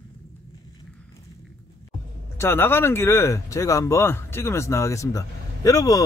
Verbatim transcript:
자, 나가는 길을 제가 한번 찍으면서 나가겠습니다. 여러분